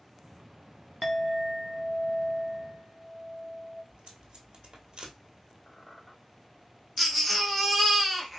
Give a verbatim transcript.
(no speech)